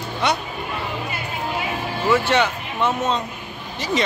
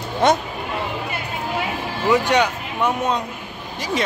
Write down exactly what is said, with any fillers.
Ơ, rojak mamuang tinggi.